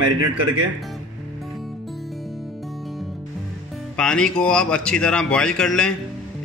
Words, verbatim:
Marinate करके। पानी को आप अच्छी तरह बॉईल कर लें।